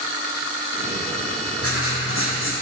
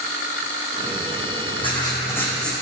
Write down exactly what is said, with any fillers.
(no speech)